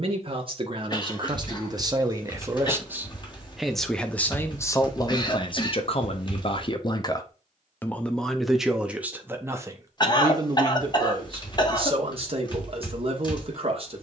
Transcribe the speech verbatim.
Many parts of the ground was encrusted with a saline efflorescence. Hence, we had the same salt-loving plants which are common near Bahia Blanca. On the mind of the geologist that nothing, not even the wind that blows, is so unstable as the level of the crust of